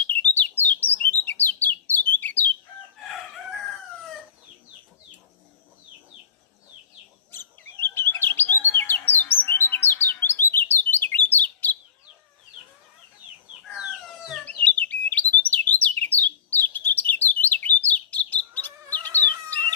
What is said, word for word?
(no speech)